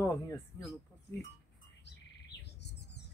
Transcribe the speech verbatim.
Novinha assim, eu não posso ir.